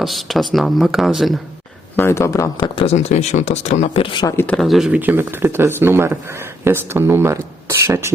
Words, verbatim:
Czas, czas na magazyn. No i dobra, tak prezentuje się ta strona pierwsza i teraz już widzimy, który to jest numer. Jest to numer trzeci.